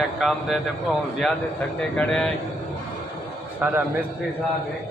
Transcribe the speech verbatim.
काम थे तो बहुत ज़्यादा थके खड़े हैं। सारा मिस्त्री साहब